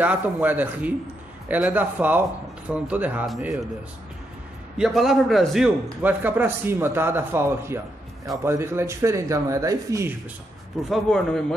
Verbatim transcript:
Teatro moeda ri, ela é da F A O, tô falando todo errado, meu Deus. E a palavra Brasil vai ficar para cima, tá? Da F A O aqui, ó. Ela pode ver que ela é diferente, ela não é da I F I G, pessoal. Por favor, não me mande